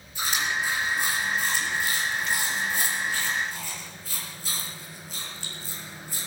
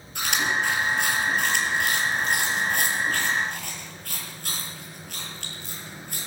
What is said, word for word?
(no speech)